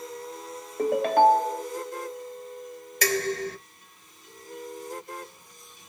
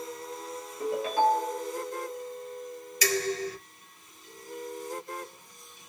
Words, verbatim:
(no speech)